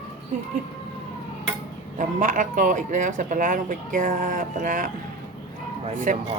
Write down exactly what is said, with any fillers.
ตำมะละกออีกแล้วใส่ปลาร้าลงไปจ้าปลาร้าแซ่บ